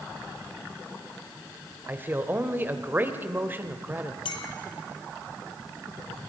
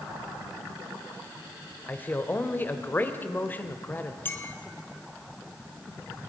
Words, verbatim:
I feel only a great emotion of gratitude.